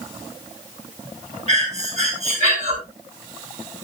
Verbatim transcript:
(no speech)